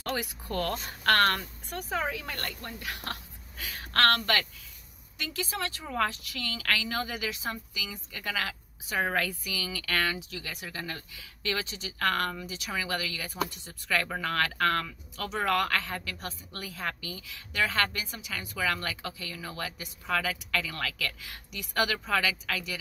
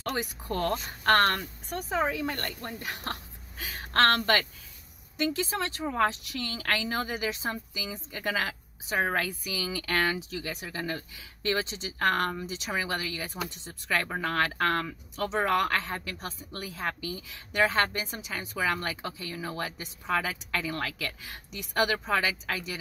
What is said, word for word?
always cool. Um, so sorry, my light went off. Um, but thank you so much for watching. I know that there's some things gonna start rising, and you guys are gonna be able to de um, determine whether you guys want to subscribe or not. Um, overall, I have been pleasantly happy. There have been some times where I'm like, okay, you know what, this product, I didn't like it. These other products, I did